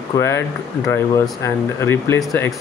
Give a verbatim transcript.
squad drivers and replace the